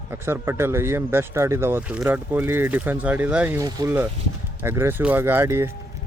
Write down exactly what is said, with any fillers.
ಅಕ್ಷರ್ ಪಟೇಲ್ ಏನು ಬೆಸ್ಟ್ ಆಡಿದ ಅವತ್ತು. ವಿರಾಟ್ ಕೊಹ್ಲಿ ಡಿಫೆನ್ಸ್ ಆಡಿದ, ಇವು ಫುಲ್ ಅಗ್ರೆಸಿವ್ ಆಗಿ ಆಡಿ